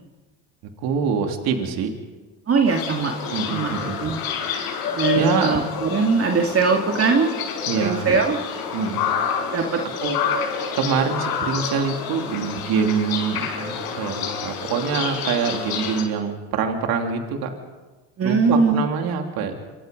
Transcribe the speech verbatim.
Aku Steam sih. Oh ya sama sama Mhm. aku. Dari Ya. kemarin ada sale tuh kan, Iya, Spring Sale. mhm. Dapet aku. Kemarin Spring Sale itu game, eee, pokoknya kayak game-game yang perang-perang gitu, Kak. Lupa aku Mmm. namanya apa ya.